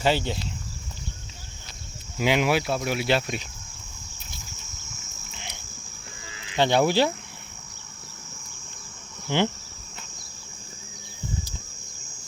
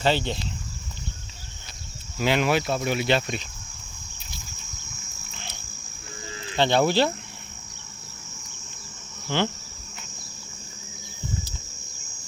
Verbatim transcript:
થઈ જાય મેન હોય તો આપણે ઓલી જાફરી ત્યાં જવું છે હમ